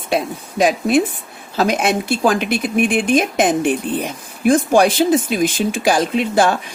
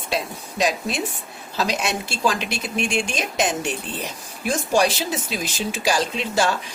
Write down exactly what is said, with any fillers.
Ten, that means हमें n की quantity कितनी दे दी है, टेन दे दी है. Use Poisson distribution to calculate the